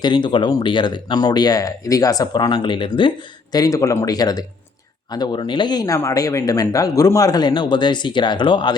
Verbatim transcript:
தெரிந்து கொள்ளவும் முடிகிறது. நம்முடைய இதிகாச புராணங்களிலிருந்து தெரிந்து கொள்ள முடிகிறது. அந்த ஒரு நிலையை நாம் அடைய வேண்டும் என்றால் குருமார்கள் என்ன உபதேசிக்கிறார்களோ அதை